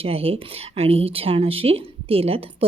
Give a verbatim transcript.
आहे आणि ही छान अशी तेलात